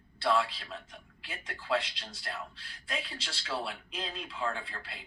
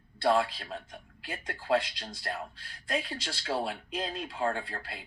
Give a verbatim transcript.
Document them. Get the questions down. They can just go on any part of your paper.